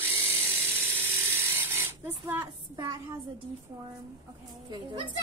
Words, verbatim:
This last bat has a deform, okay? okay What's that?